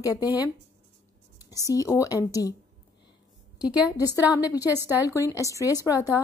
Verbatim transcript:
कहते हैं सी O N T. ठीक है, जिस तरह हमने पीछे एसिटाइलकोलिन एस्ट्रेस पढ़ा था,